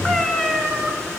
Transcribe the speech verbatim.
(no speech)